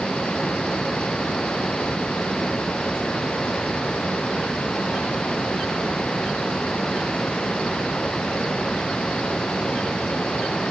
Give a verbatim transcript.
(no speech)